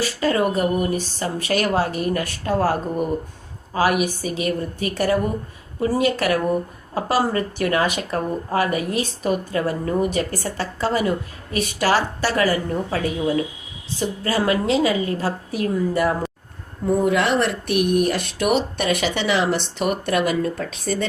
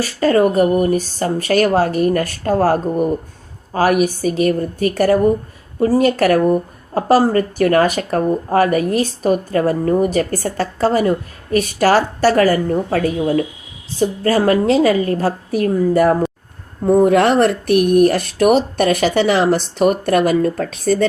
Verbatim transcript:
ಕುಷ್ಠರೋಗವು ನಿಸ್ಸಂಶಯವಾಗಿ ನಷ್ಟವಾಗುವವು. ಆಯಸ್ಸಿಗೆ ವೃದ್ಧಿಕರವೂ ಪುಣ್ಯಕರವೂ ಅಪಮೃತ್ಯುನಾಶಕವೂ ಆದ ಈ ಸ್ತೋತ್ರವನ್ನು ಜಪಿಸತಕ್ಕವನು ಇಷ್ಟಾರ್ಥಗಳನ್ನು ಪಡೆಯುವನು. ಸುಬ್ರಹ್ಮಣ್ಯನಲ್ಲಿ ಭಕ್ತಿಯಿಂದ ಮೂರಾವರ್ತಿ ಈ ಅಷ್ಟೋತ್ತರ ಶತನಾಮ ಸ್ತೋತ್ರವನ್ನು ಪಠಿಸಿದರೆ